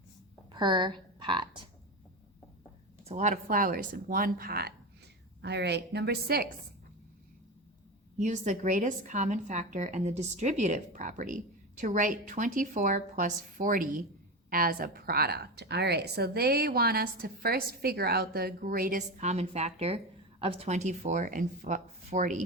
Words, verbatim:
per pot. It's a lot of flowers in one pot. All right, number six. Use the greatest common factor and the distributive property to write twenty-four plus forty as a product. All right, so they want us to first figure out the greatest common factor of twenty-four and forty.